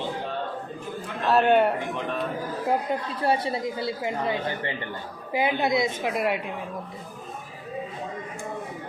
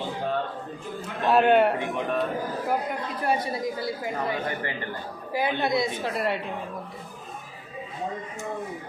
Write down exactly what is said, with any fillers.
আর top top কিছু আছে নাকি খালি প্যান্ট প্যান্ট আর স্কার্টের আইটেমের মধ্যে?